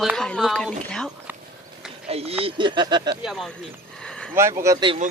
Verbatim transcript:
ถ่ายรูปกันอีกแล้วไอ้เหี้ยพี่อย่ามองทีไม่ปกติมึง